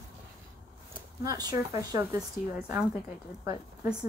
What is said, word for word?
I'm not sure if I showed this to you guys. I don't think I did, but this is